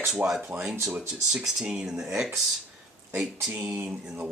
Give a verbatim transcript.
X Y plane, so it's at sixteen in the X, eighteen in the